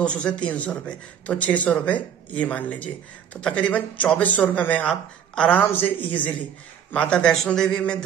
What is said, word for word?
दो सौ से तीन सौ रुपए, तो छह सौ रुपए ये मान लीजिए। तो तकरीबन चौबीस सौ रुपए में आप आराम से इजीली माता वैष्णो देवी में